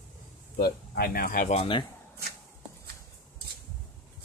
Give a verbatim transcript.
but I now have on there.